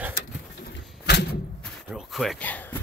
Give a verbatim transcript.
real quick.